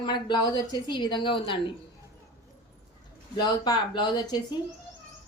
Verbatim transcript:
మనకి బ్లౌజ్ వచ్చేసి ఈ విధంగా ఉందండి. బ్లౌజ్ బ్లౌజ్ వచ్చేసి